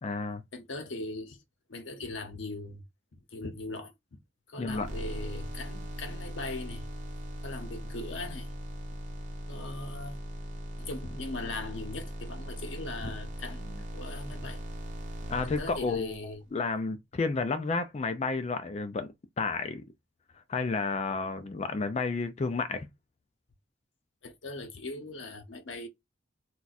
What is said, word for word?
À, Bên tớ thì bên tớ thì làm nhiều nhiều nhiều loại, có nhiều làm loại. về cánh cánh máy bay này, có làm về cửa này, có nói chung nhưng mà làm nhiều nhất thì vẫn là chủ yếu là cánh của máy bay. À, Bên thế tớ thì cậu làm thiên về lắp ráp máy bay loại vận tải hay là loại máy bay thương mại? bên tớ là chủ yếu là máy bay